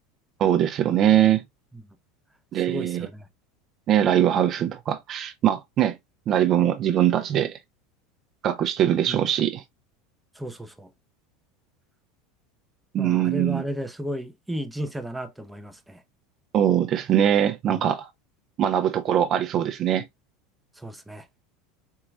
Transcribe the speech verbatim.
そうですよね。うん、すごいですよで、ね。ね、ライブハウスとか、まあね、ライブも自分たちで企画してるでしょううん。し、そうそうそう。うまあ、あれはあん、れですごいいい人生だなって思いますね。そうですね。うん。なんか、学ぶところありそうですね。そうですね。